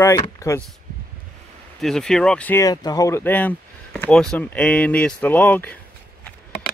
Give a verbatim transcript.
great because there's a few rocks here to hold it down. Awesome. And there's the log.